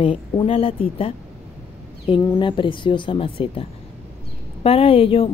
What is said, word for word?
una latita en una preciosa maceta. Para ello